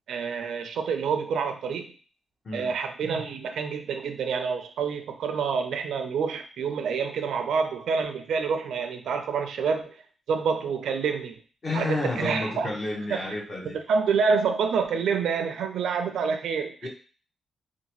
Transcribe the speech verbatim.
آآ الشاطئ اللي هو بيكون على الطريق. آآ إمم. حبينا المكان جدًا، جدًا يعني أنا وصحابي فكّرنا إن إحنا نروح في يوم من الأيام كده مع بعض، وفعلًا بالفعل رُحنا، يعني أنت عارف طبعًا الشباب ضبّط وكلّمني، عارف أنت الك ضبّط وكلّمني، عارفها بس دي. الحمد لله يعني ضبّطنا وكلّمنا يعني الحمد لله عدّت على خير.